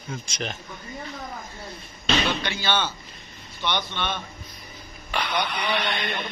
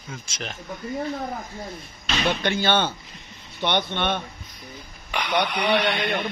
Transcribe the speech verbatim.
अच्छा बकरियां उस्ताद सुना।